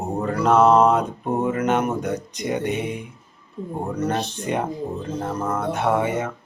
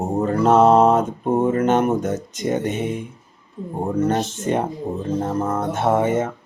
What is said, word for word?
पूर्णात् पूर्णमुदच्यते पूर्णस्य पूर्णमादाय